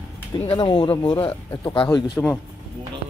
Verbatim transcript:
Tingin ka na mura-mura. Ito, kahoy. Gusto mo? Mura.